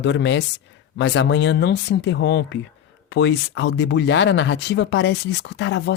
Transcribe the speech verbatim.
adormece, mas a manhã não se interrompe, pois ao debulhar a narrativa parece-lhe escutar a voz